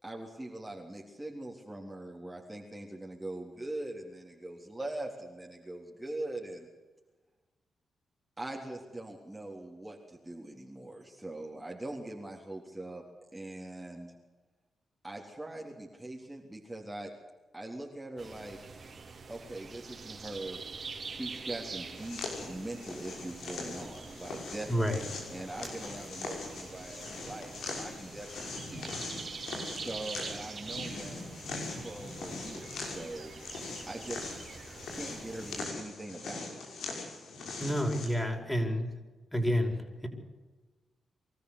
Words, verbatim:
I receive a lot of mixed signals from her where I think things are going to go good and then it goes left and then it goes good. And I just don't know what to do anymore. So I don't get my hopes up, and I try to be patient because I, I look at her like, okay, this isn't her. She's got some deep mental issues going on, like definitely. Right. And I've been around the most of my life, so I can definitely see it. So, and I've known that for over a year. So I just can't get her to do anything about it. No, yeah, and again,